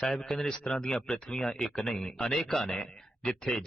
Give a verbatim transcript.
ਸਾਹਿਬ ਕਹਿੰਦੇ ਇਸ ਤਰ੍ਹਾਂ ਦੀਆਂ ਪ੍ਰਿਥਵੀਆਂ ਇੱਕ ਨਹੀਂ ਅਨੇਕਾਂ ਨੇ ਜਿੱਥੇ